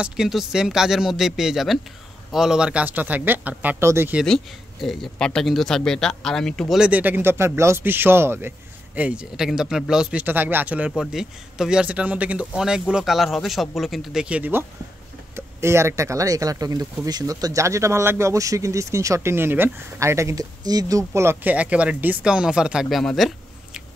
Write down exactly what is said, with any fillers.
কিন্তু সেম কাজের মধ্যেই পেয়ে যাবেন, অল ওভার কাজটা থাকবে। আর পাটটাও দেখিয়ে দিই, এই যে পাটটা কিন্তু থাকবে এটা। আর আমি একটু বলে দিই, এটা কিন্তু আপনার ব্লাউজ পিস সহ হবে, এই যে এটা কিন্তু আপনার ব্লাউজ পিসটা থাকবে আঁচলের পর দিয়ে। তো ভিউয়ার্স এটার মধ্যে কিন্তু অনেকগুলো কালার হবে, সবগুলো কিন্তু দেখিয়ে দিব। তো এই আরেকটা কালার, এই কালারটাও কিন্তু খুবই সুন্দর। তো যা যেটা ভালো লাগবে অবশ্যই কিন্তু স্ক্রিনশটটি নিয়ে নেবেন। আর এটা কিন্তু ঈদ উপলক্ষে একেবারে ডিসকাউন্ট অফার থাকবে আমাদের।